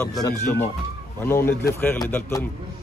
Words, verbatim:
Exactement. Maintenant, on est de les frères, les Dalton.